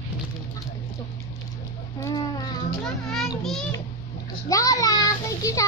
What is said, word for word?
Ito. Ah, Andy. Janganlah, kita